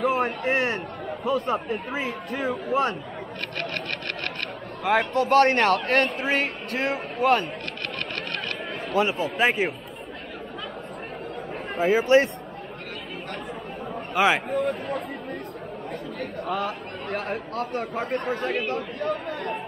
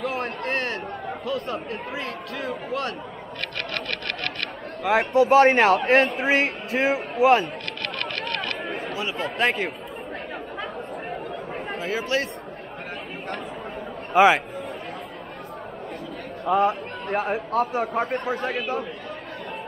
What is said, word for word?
Going in, close up in three, two, one. All right, full body now. In three, two, one. Wonderful, thank you. Right here, please. All right. Uh, yeah, off the carpet for a second, though.